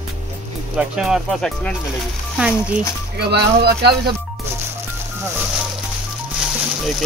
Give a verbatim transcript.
Collection हमारे पास excellent मिलेगी। हाँ जी, क्या भी सब